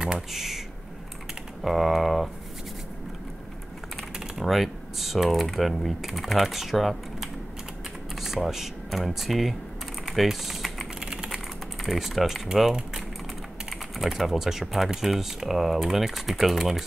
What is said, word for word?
much. Uh, right, so then we can pack strap slash mnt base base dash devel. I like to have all texture packages. Uh, Linux, because Linux